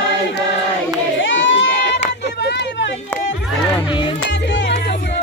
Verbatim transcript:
Bye bye.